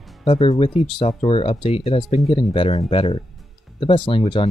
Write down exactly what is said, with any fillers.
However, with each software update, it has been getting better and better. The best language on